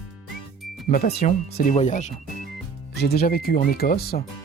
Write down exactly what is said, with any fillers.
Ma passion, c'est les voyages. J'ai déjà vécu en Écosse,